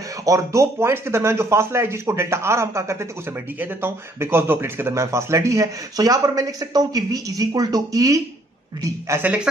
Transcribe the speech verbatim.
और दो पॉइंट्स के दरमियान जो फासला है जिसको डेल्टा आर हम कहा करते थे उसे मैं डी कह देता हूं, बिकॉज दो प्लेट्स के दरमियान फासला डी है। सो यहां पर मैं लिख सकता हूं कि v is equal to E D, ऐसे लिख सकता